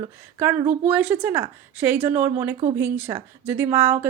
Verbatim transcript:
কারণ রূপু এসেছে না, সেই জন্য ওর মনে খুব হিংসা। যদি মা ওকে